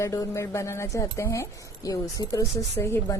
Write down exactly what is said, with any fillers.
doormat बनाना चाहते हैं ये उसी प्रोसेस से ही बन